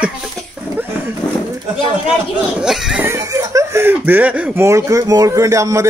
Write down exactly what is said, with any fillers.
മോൾക്ക് മോൾക്ക് വേണ്ടി അമ്മ